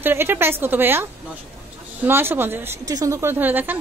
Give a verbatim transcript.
তো এটার প্রাইস কত ভাইয়া? নয়শো পঞ্চাশ। একটু সুন্দর করে ধরে দেখেন।